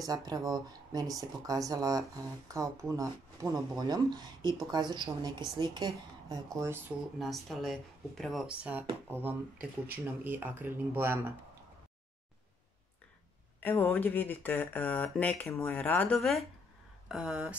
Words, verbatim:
zapravo meni se pokazala kao puno, puno boljom i pokazat ću vam neke slike koje su nastale upravo sa ovom tekućinom i akrilnim bojama. Evo ovdje vidite neke moje radove.